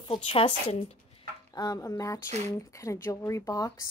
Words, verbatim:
full chest and um, a matching kind of jewelry box.